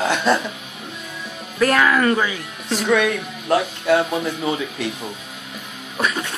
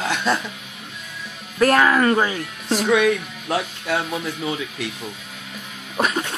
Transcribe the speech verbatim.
Be angry. Scream like um, one of those Nordic people.